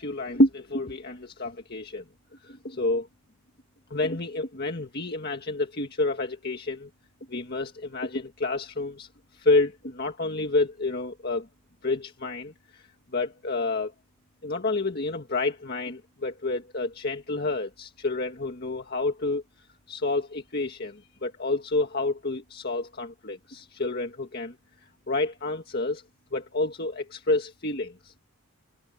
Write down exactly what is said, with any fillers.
few lines before we end this conversation. So, when we when we imagine the future of education, we must imagine classrooms filled not only with you know a bridge mind, but uh, not only with you know bright mind, but with uh, gentle hearts, children who know how to solve equation, but also how to solve conflicts, children who can write answers but also express feelings,